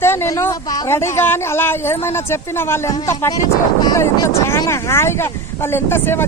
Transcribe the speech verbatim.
చెప్తే నేను రెడీగా అని అలా ఏమైనా చెప్పిన వాళ్ళు ఎంత పట్టించుకోకుండా ఎంత చాలా హాయిగా వాళ్ళు ఎంత సేవ